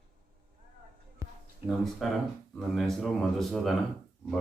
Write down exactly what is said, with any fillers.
ನಮಸ್ಕಾರ, ನನ್ನ ಹೆಸರು ಮಧುಸೂದನ.